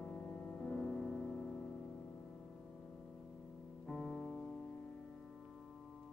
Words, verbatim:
(no speech)